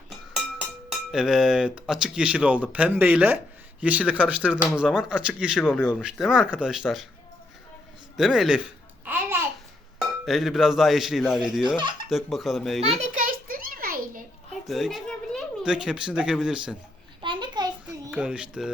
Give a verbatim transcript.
Evet, açık yeşil oldu. Pembe ile yeşili karıştırdığımız zaman açık yeşil oluyormuş. Değil mi arkadaşlar? Değil mi Elif? Evet. Eylül biraz daha yeşil ilave ediyor. Dök bakalım Eylül. Ben de karıştırayım mı Eylül? Hepsini Dök. dökebilir miyim? Dök, hepsini dökebilirsin. Ben de karıştırayım. Karıştır.